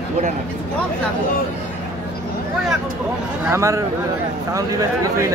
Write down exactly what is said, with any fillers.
আমার sound device কিছুই